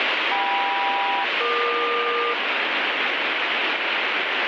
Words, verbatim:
(no speech)